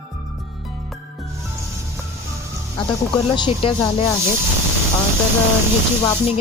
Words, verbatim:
आता कुकरला शिट्ट्या झाल्या आहेत, तर ह्याची वाफ निघे